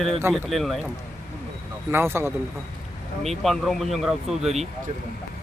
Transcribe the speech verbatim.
घेतलेलं नाही. नाव सांगा तुमचं. मी पांडुरंग भूषणराव चौधरी,